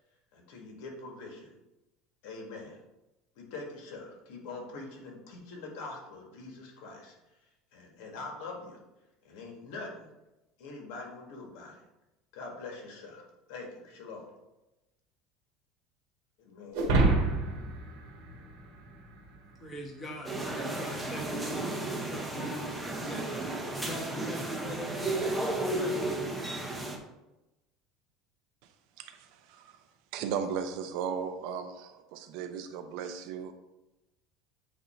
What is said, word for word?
until you get provision. Amen. We thank you, sir. Keep on preaching and teaching the gospel of Jesus Christ. And, and I love you. And ain't nothing anybody will do about it. God bless you, sir. Thank you. Shalom. Amen. Praise God. Kingdom bless us all. Um, Pastor Davis, God bless you.